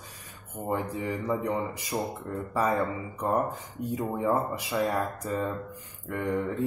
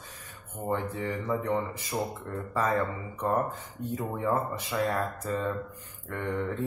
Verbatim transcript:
hogy nagyon sok pályamunka írója a saját